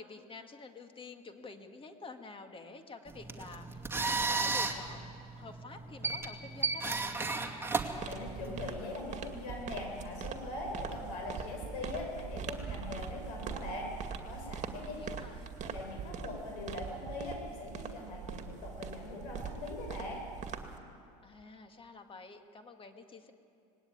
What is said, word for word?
Việt Nam sẽ nên ưu tiên chuẩn bị những cái giấy tờ nào để cho cái việc là hợp pháp khi mà bắt đầu kinh doanh đó bạn? Để mình chuẩn bị giấy đăng ký kinh doanh nè, mã số thuế, còn gọi là giê ét tê á, để tiến hành về cái phần các bạn có sẵn cái giấy chứng nhận đại diện pháp luật và điều lệ quản lý á, sẽ giúp cho bạn thủ tục về nhận rủi ro pháp lý đó bạn. À, ra là vậy. Cảm ơn bạn đã chia sẻ.